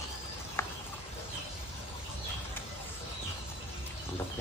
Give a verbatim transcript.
(no speech)